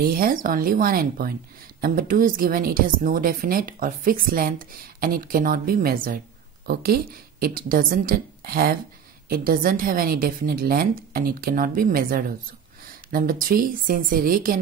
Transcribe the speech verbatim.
A has only one endpoint. Number two is given it has no definite or fixed length and it cannot be measured. Okay, it doesn't have it doesn't have any definite length and it cannot be measured also. Number three, since a ray can